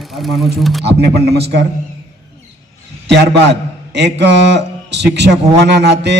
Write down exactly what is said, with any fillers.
માનું છું આપને પણ નમસ્કાર. ત્યારબાદ એક શિક્ષક હોવાના નાતે